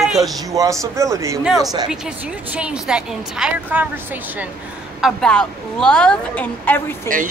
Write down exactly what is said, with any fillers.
Because you are civility and no, we are savage. Because you changed that entire conversation about love and everything. And